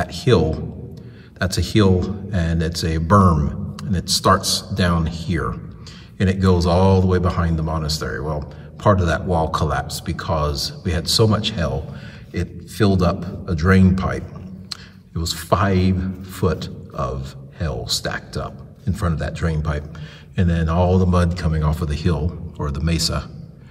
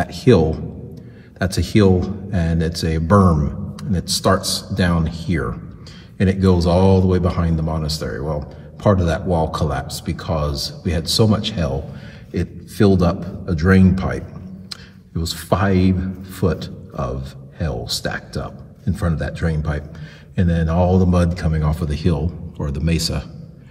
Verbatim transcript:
That hill, that's a hill and it's a berm, and it starts down here and it goes all the way behind the monastery. Well, part of that wall collapsed because we had so much hail, it filled up a drain pipe. It was five foot of hail stacked up in front of that drain pipe. And then all the mud coming off of the hill or the mesa